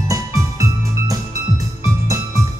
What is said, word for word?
(no speech)